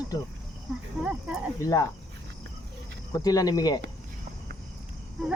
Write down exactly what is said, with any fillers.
ಇಲ್ಲ ಗೊತ್ತಿಲ್ಲ ನಿಮಗೆ?